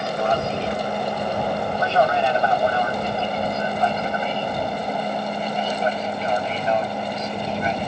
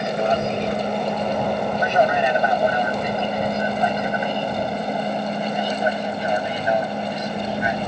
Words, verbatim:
My shot ran out about one hour and fifty minutes, so I took a meeting. That's what it's in charge, you know.